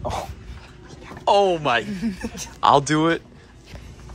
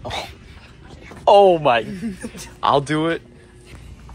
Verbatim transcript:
Oh, oh my. I'll do it.